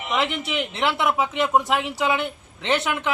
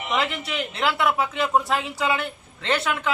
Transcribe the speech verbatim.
తొలగించి నిరంతర ప్రక్రియ కొనసాగించాలని రేషన్ కార్డు